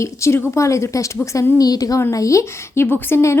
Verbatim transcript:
చిరుగుపాలేదు text books అన్ని నీట్గా ఉన్నాయి. ఈ బుక్స్ నేను